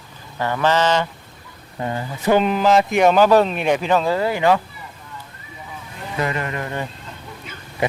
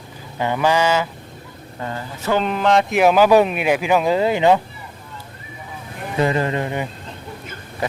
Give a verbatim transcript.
มาชมมาเที่ยวมาเบิ่งนี่แหละพี่น้องเอ้ยเนาะเด้อเด้อเด้อเด้อกระ